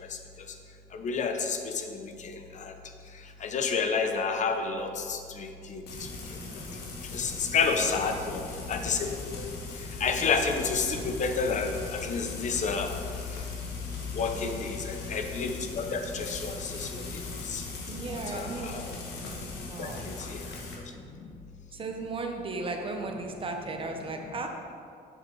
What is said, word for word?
first because I'm really anticipating the weekend and I just realized that I have a lot to do again this weekend. It's, it's kind of sad, but at the same I feel as if it will still be better than at least these uh, working days. I, I believe it's not that stressful as this working days. Yeah. So, uh, yeah. So it's Monday, like when Monday started, I was like, ah,